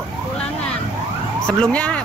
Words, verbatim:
Pulangan. Sebelumnya